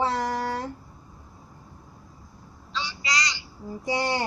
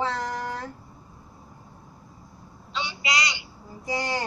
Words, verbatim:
哇，ông cha.